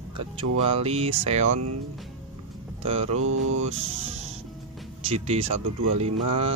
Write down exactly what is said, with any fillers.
kecuali Xeon, terus G T seratus dua puluh lima,